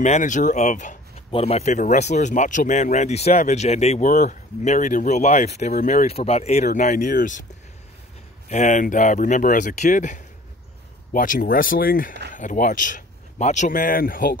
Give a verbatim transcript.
manager of one of my favorite wrestlers, Macho Man Randy Savage, and they were married in real life. They were married for about eight or nine years. And I uh, remember as a kid watching wrestling, I'd watch Macho Man, Hulk